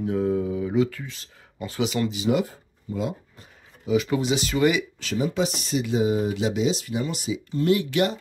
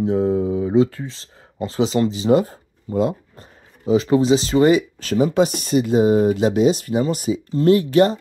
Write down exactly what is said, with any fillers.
une euh, Lotus en soixante-dix-neuf. Voilà. Euh, je peux vous assurer, je sais même pas si c'est de l'A B S, finalement c'est méga